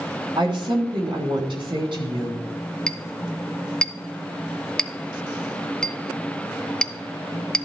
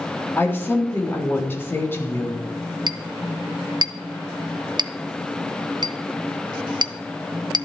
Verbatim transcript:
I have something I want to say to you.